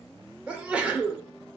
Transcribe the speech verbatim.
(no speech)